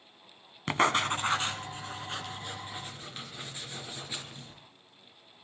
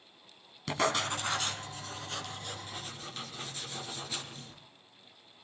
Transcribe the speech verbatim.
(no speech)